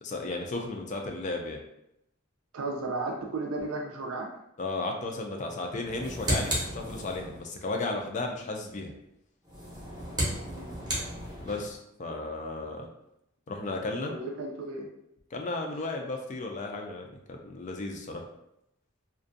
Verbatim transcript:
س- يعني سخن من ساعة اللعب يعني. بتهزر، قعدت كل ده رجلك مش وجعك؟ اه قعدت مثلا بتاع ساعتين، هي مش وجعاني بس مش عارف ادوس عليها، بس كوجع لوحدها مش حاسس بيها. بس ف رحنا اكلنا. طب ايه كلته ايه؟ كلنا من واحد بقى فطير ولا اي حاجه يعني، كان لذيذ الصراحه.